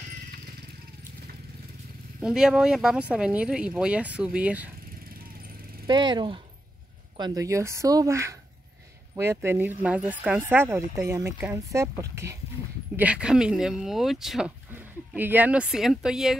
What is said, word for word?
Un día voy a, vamos a venir y voy a subir. Pero cuando yo suba voy a tener más descansada. Ahorita ya me cansé porque ya caminé mucho y ya no siento llegar.